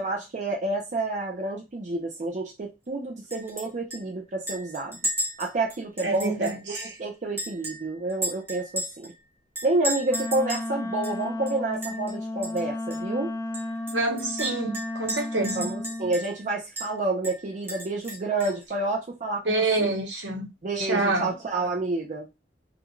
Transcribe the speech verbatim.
Eu acho que é, essa é a grande pedida, assim, a gente ter tudo, discernimento e equilíbrio para ser usado. Até aquilo que é, é bom, tem que ter o equilíbrio, eu, eu penso assim. Bem, minha amiga, que conversa boa, vamos combinar essa roda de conversa, viu? Vamos sim, com certeza. Vamos sim, a gente vai se falando, minha querida, beijo grande, foi ótimo falar com você. Beijo. Beijo, tchau, tchau, tchau, amiga.